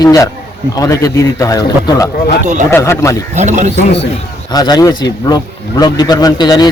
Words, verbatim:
passenger আমাদেরকে দিয়ে দিতে হয় ওটা তোলা ওটা ঘাট মালিক হ্যাঁ জানিয়েছি ব্লক ব্লক ডিপার্টমেন্টকে জানিয়েছি